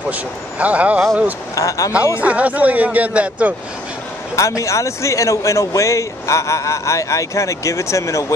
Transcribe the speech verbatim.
Pushing. How how how was I, I mean, how was he hustling no, no, and getting no, no. that too? I mean, honestly, in a in a way, I I I, I kind of give it to him in a way.